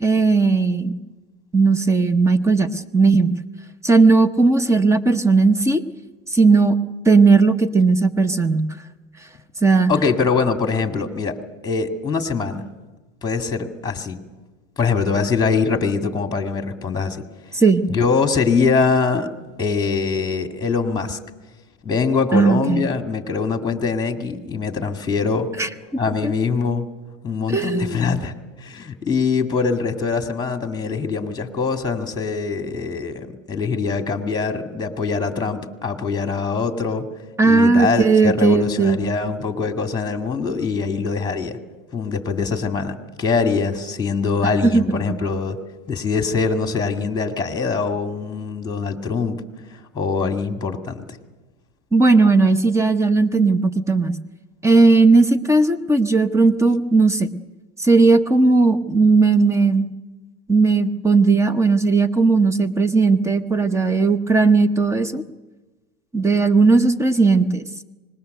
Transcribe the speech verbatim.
eh, no sé, Michael Jackson, un ejemplo. O sea, no como ser la persona en sí, sino tener lo que tiene esa persona. O sea, Ok, pero bueno, por ejemplo, mira, eh, una semana puede ser así. Por ejemplo, te voy a decir ahí rapidito como para que me respondas así. sí. Yo sería eh, Elon Musk. Vengo a Ah, ok. Colombia, me creo una cuenta en X y me transfiero a mí mismo un montón de plata. Y por el resto de la semana también elegiría muchas cosas, no sé, eh, elegiría cambiar de apoyar a Trump a apoyar a otro y Ah, ok, tal, se ok, ok. revolucionaría un poco de cosas en el mundo y ahí lo dejaría. Pum, después de esa semana, ¿qué harías siendo alguien, por ejemplo, decides ser, no sé, alguien de Al Qaeda o un Donald Trump o alguien importante? Bueno, bueno, ahí sí ya, ya lo entendí un poquito más. Eh, en ese caso, pues yo de pronto, no sé, sería como, me, me, me pondría, bueno, sería como, no sé, presidente por allá de Ucrania y todo eso, de alguno de esos presidentes.